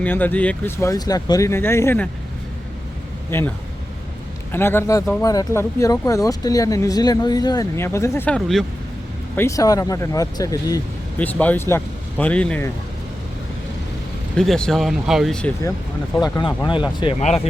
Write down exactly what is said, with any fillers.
ની અંદર જે એકવીસ બાવીસ લાખ ભરીને જાય છે ને એના એના કરતાં તમારે એટલા રૂપિયા રોકવા તો ઓસ્ટ્રેલિયા ને ન્યૂઝીલેન્ડ હોઈ જવાય ને ત્યાં બધે સારું લ્યો. પૈસાવાળા માટેની વાત છે કે જે વીસ બાવીસ લાખ ભરીને વિદેશ જવાનું હા વિશે છે એમ, અને થોડા ઘણા ભણેલા છે મારાથી